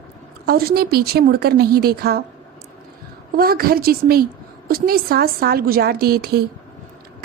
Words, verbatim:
और उसने पीछे मुड़कर नहीं देखा। वह घर जिसमें उसने सात साल गुजार दिए थे,